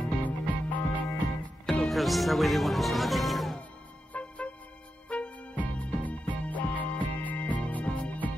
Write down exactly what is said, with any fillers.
Because that way they won't do so much.